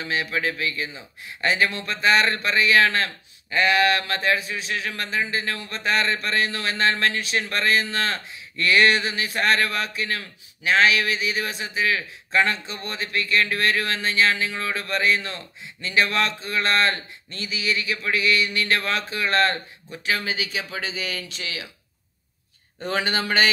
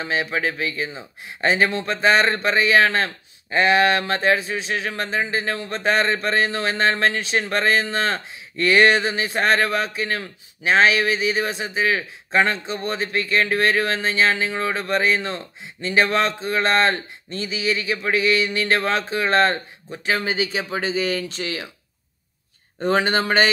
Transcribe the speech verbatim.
നമ്മെ പഠിപ്പിക്കുന്നു. അതിൻ്റെ മുപ്പത്താറിൽ പറയാണ്, മത്തായിയുടെ സുവിശേഷം പന്ത്രണ്ടിൻ്റെ മുപ്പത്താറിൽ പറയുന്നു, എന്നാൽ മനുഷ്യൻ പറയുന്ന ഏത് നിസാരവാക്കിനും ന്യായവിധി ദിവസത്തിൽ കണക്ക് ബോധിപ്പിക്കേണ്ടി വരുമെന്ന് ഞാൻ നിങ്ങളോട് പറയുന്നു. നിന്റെ വാക്കുകളാൽ നീതീകരിക്കപ്പെടുകയും നിന്റെ വാക്കുകളാൽ കുറ്റം വിധിക്കപ്പെടുകയും ചെയ്യും. അതുകൊണ്ട് നമ്മുടെ